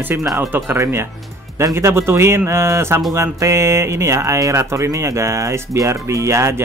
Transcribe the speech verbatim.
SIM nah auto keren ya. Dan kita butuhin uh, sambungan T ini ya, aerator ini ya guys, biar dia